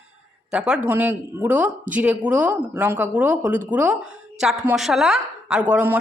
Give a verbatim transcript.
তারপর ধনে গুঁড়ো, জিরে গুঁড়ো, লঙ্কা গুঁড়ো, হলুদ গুঁড়ো, চাট মশলা আর গরম মশলা